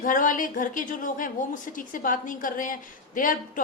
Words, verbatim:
घर वाले, घर के जो लोग हैं वो मुझसे ठीक से बात नहीं कर रहे हैं। They are